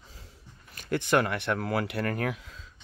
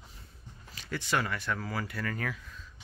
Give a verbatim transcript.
It's so nice having one ten in here.